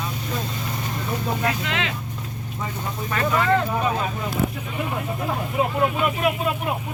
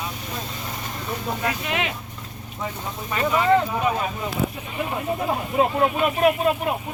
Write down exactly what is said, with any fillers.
Puro, puro, puro, puro, puro, puro.